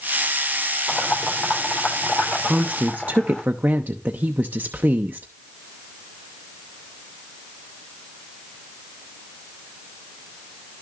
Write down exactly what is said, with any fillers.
Constance took it for granted that he was displeased.